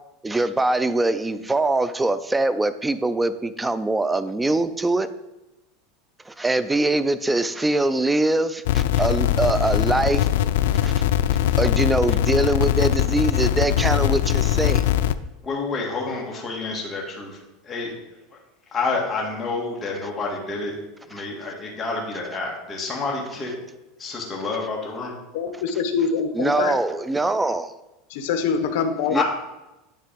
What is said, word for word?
your body will evolve to a fat where people will become more immune to it and be able to still live a, a, a life, or, you know, dealing with that disease? Is that kind of what you're saying? Wait, wait, wait, hold on before you answer that, Truth. Hey, I I know that nobody did it. Maybe it gotta be the app. Did somebody kick Sister Love out the room? She said she was no, no. She said she was becoming. I,